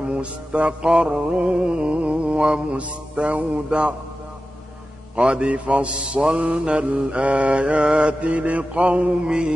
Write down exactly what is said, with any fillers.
مستقر ومستودع قد فصلنا الآيات لقوم